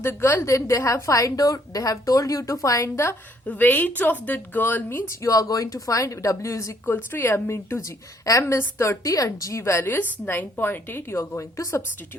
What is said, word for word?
the girl, then they have find out, they have told you to find the weight of that girl, means you are going to find W is equals to M into G. M is thirty and G value is nine point eight. You are going to substitute.